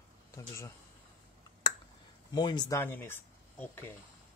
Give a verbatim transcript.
Także moim zdaniem jest ok.